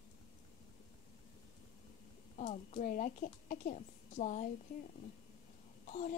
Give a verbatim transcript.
Oh great, I can't I can't fly apparently. Oh, that